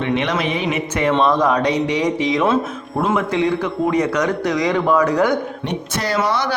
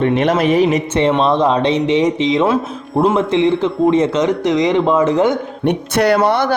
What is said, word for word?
நிலைமையை நிச்சயமாக அடைந்தே தீரும். குடும்பத்தில் இருக்கக்கூடிய கருத்து வேறுபாடுகள் நிச்சயமாக